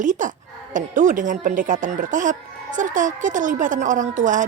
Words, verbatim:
balita, tentu dengan pendekatan bertahap serta keterlibatan orang tua